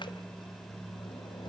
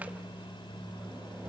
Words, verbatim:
(no speech)